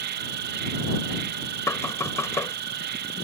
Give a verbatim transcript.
(no speech)